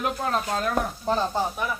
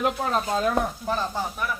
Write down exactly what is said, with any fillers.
ਇਹਦਾ ਪਾੜਾ ਪਾ ਲਿਆ ਨਾ ਪਾੜਾ ਪਾਤਾ ਨਾ